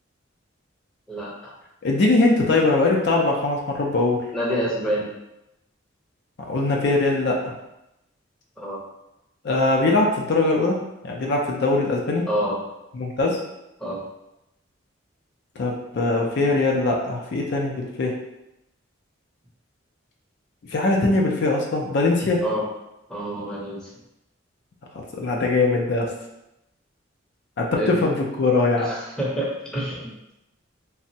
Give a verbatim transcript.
اديني هنت طيب، انا بقالي بتاع اربع خمس مرات بقول. نادي اسباني. قلنا فيا ريال لا. اه. آه بيلعب في الدرجة الأولى، يعني بيلعب في الدوري الأسباني. اه. ممتاز. اه. طب آه فيا ريال لا، في ايه تاني بالفيه؟ في حاجة تانية بالفيه أصلا؟ فالنسيا. اه. اه فالنسيا. خلاص لا، ده جامد ده يا اسطى. انت ال... بتفهم في الكورة يعني.